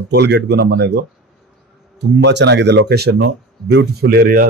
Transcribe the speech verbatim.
Toll ಗೇಟ್ಗೂ ನಮ್ಮ ಮನೆಗೂ ತುಂಬಾ ಚೆನ್ನಾಗಿದೆ ಲೊಕೇಶನ್, ಬ್ಯೂಟಿಫುಲ್ ಏರಿಯಾ.